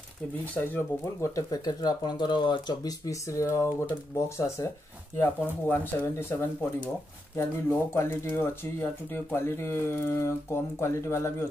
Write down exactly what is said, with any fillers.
ये big size रो bubble गोटे packet रे आपनकर चौबीस पीस गोटे बॉक्स आसे ये आपन को एक सौ सतहत्तर पड़िबो यार भी लो क्वालिटी अछि या टुटे क्वालिटी कम क्वालिटी वाला भी